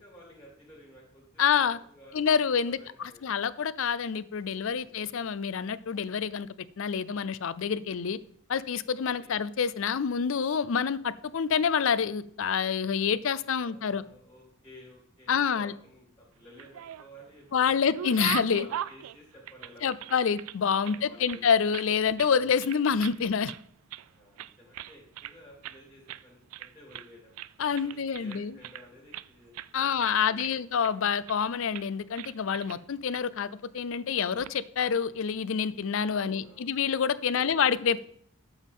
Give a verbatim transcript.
ఆ! తినరు. ఎందుకు అసలు అలా కూడా కాదండి. ఇప్పుడు డెలివరీ చేసామా మీరన్నట్టు డెలివరీ గనుక పెట్టినా, లేదు మన షాప్ దగ్గరికెళ్ళి వాళ్ళు తీసుకొచ్చి మనకు సర్వ్ చేసినా, ముందు మనం పట్టుకుంటేనే వాళ్ళు అరి ఆహ్, ఏడ్చేస్తా ఉంటారు. ఆ! వాళ్ళే తినాలి. చెప్పాలి. బావుంటే తింటారు. లేదంటే వదిలేసింది మనం తినాలి. అంతే అండి. ఆ! అది కా బ కామనే అండి. ఎందుకంటే ఇంక వాళ్ళు మొత్తం తినరు. కాకపోతే ఏంటంటే ఎవరో చెప్పారు. ఇలా ఇది నేను తిన్నాను అని. ఇది వీళ్ళు గూడా తినాలి. వాడికి రేపు